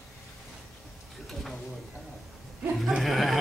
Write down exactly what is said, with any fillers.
Should have my word,